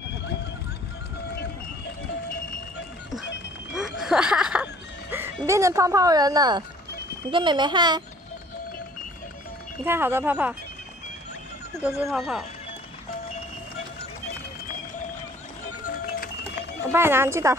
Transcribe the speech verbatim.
哈哈哈！你变成泡泡人了，你跟妹妹嗨，你看好多泡泡，这都是泡泡。我帮你拿，你去打。